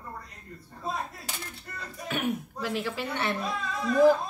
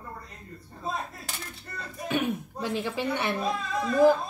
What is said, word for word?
วันนี้ก็เป็นอันมุก